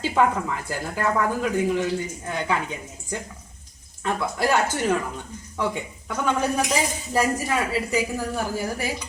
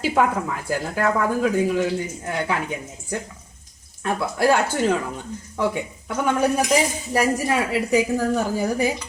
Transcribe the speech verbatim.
പാത്രം വാങ്ങിച്ചായിരുന്നു കേട്ടോ. അപ്പോൾ അതും കൂടി നിങ്ങൾ കാണിക്കാൻ വിചാരിച്ച്. അപ്പോൾ ഇത് അച്ചുവിന് വേണമെന്ന്. ഓക്കെ, അപ്പോൾ നമ്മൾ ഇന്നത്തെ ലഞ്ചിന് എടുത്തേക്കുന്നതെന്ന് പറഞ്ഞത്